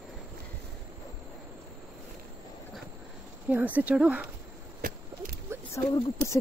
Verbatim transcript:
यहाँ से चढ़ो और ऊपर से